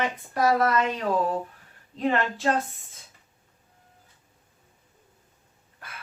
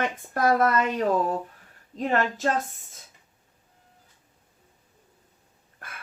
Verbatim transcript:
likes ballet, or, you know, just